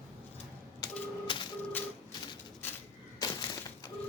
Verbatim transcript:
(no speech)